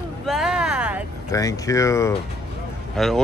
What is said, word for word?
Back. Thank you.